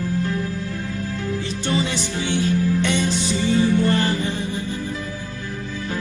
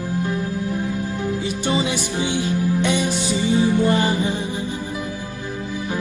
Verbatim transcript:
Et ton esprit est sur moi.